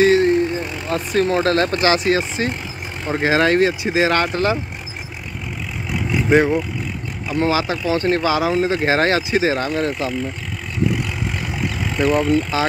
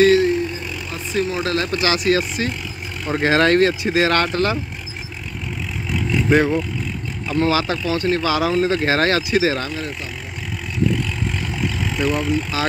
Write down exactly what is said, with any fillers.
अस्सी मॉडल है, पचासी अस्सी, और गहराई भी अच्छी दे रहा है टेलर। देखो अब मैं वहाँ तक पहुँच नहीं पा रहा हूँ, नहीं तो गहराई अच्छी दे रहा है मेरे सामने। देखो अब